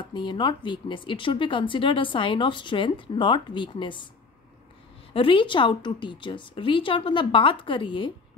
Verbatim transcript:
नहीं है, not weakness. It should be considered a sign of strength, not weakness. Reach out to teachers. Reach out मतलब बात करिए,